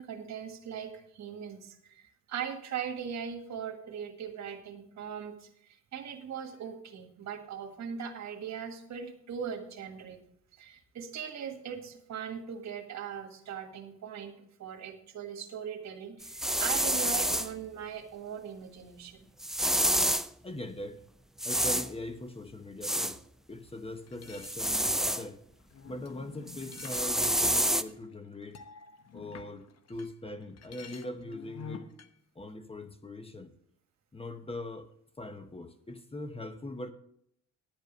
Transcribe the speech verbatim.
contest like humans. I tried A I for creative writing prompts and it was okay, but often the ideas felt too generic. Still, is it's fun to get a starting point for actual storytelling. I rely on my own imagination. I get that. I tried A I for social media posts. It suggests the caption and hashtag. But the once it picks how using A I to generate or too spammy, I ended up using it only for inspiration, not the final post. It's uh, helpful but